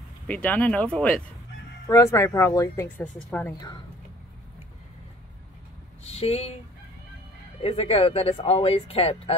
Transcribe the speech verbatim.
Be done and over with. Rosemary probably thinks this is funny. She is a goat that has always kept a